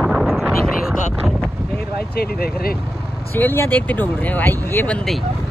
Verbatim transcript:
दिख रही हो तो आप शेर भाई, चेली देख रहे, चेलियां देखते ढूंढ रहे हैं भाई ये बंदे।